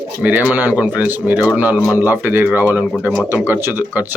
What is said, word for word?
మీరేమన్నా అనుకోండి ఫ్రెండ్స్, మీరు ఎవరు మన లాఫ్ట్ దగ్గరికి రావాలనుకుంటే మొత్తం ఖర్చు ఖర్చు